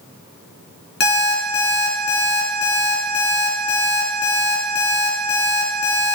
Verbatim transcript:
(no speech)